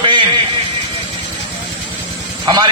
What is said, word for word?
हमारे